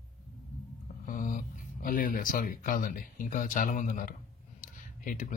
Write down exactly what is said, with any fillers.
లేదు లేదు సారీ కాదండి, ఇంకా చాలామంది ఉన్నారు. ఎయిటీ